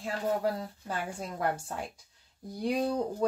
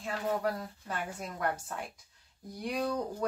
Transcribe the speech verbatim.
Handwoven Magazine website. You will